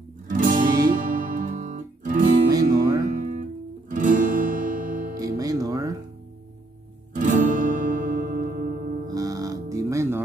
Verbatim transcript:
G minor, A minor, uh, D minor.